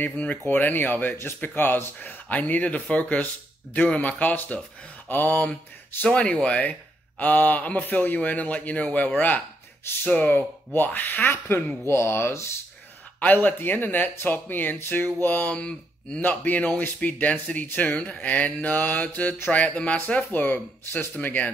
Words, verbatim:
even record any of it just because I needed to focus doing my car stuff. Um, so anyway, uh, I'm gonna fill you in and let you know where we're at. So what happened was I let the internet talk me into um, not being only speed density tuned and uh, to try out the mass airflow system again.